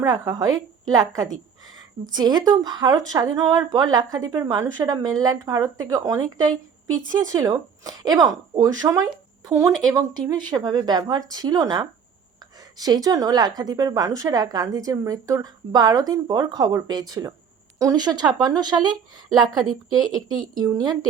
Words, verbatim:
রাখা হয় লাক্ষাদ্বীপ। যেহেতু ভারত স্বাধীন হওয়ার পর লাক্ষাদ্বীপের মানুষেরা মেনল্যান্ড ভারত থেকে অনেকটাই পিছিয়ে ছিল এবং ওই সময় ফোন এবং টিভির সেভাবে ব্যবহার ছিল না, সেই জন্য লাক্ষাদ্বীপের মানুষেরা গান্ধীজির মৃত্যুর বারো দিন পর খবর পেয়েছিল। উনিশশো ছাপ্পান্ন সালে লাক্ষাদ্বীপকে একটি ইউনিয়ন